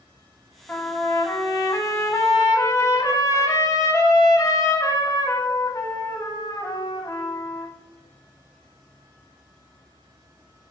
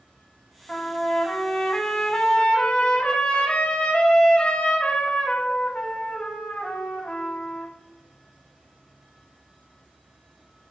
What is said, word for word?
(no speech)